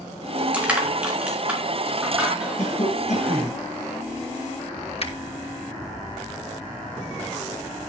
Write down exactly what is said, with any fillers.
(no speech)